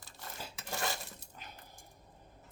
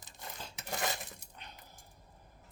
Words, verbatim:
(no speech)